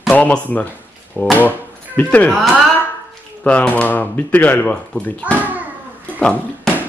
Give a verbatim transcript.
Dağılmasınlar. Oo. Bitti mi? Aa. Tamam. Bitti galiba puding. Tamam.